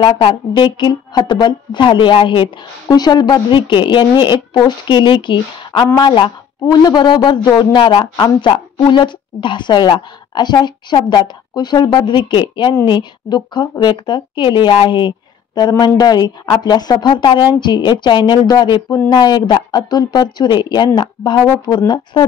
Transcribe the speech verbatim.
कलाकार देखील हतबल झाले आहेत। कुशल बद्रिके यांनी एक पोस्ट केली की आम्हाला पूल बरोबर जोडणारा आमचा पूलच ढासळला, अशा शब्दात कुशल बद्रिके यांनी दुःख व्यक्त केले आहे। तर मंडळी, आपल्या सफर ताऱ्यांची या चॅनलद्वारे पुन्हा एकदा अतुल परचुरे यांना भावपूर्ण